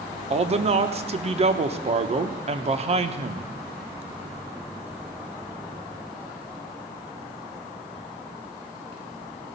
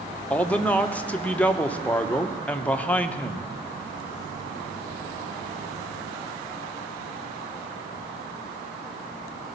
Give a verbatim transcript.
all the knots to be double spargled and behind him.